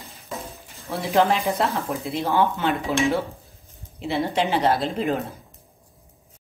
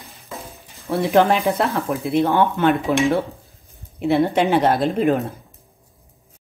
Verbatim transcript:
ಒಂದು ಟೊಮ್ಯಾಟೊ ಸಹ ಹಾಕ್ಕೊಳ್ತಿದ್ದೆ. ಈಗ ಆಫ್ ಮಾಡಿಕೊಂಡು ಇದನ್ನು ತಣ್ಣಗಾಗಲು ಬಿಡೋಣ.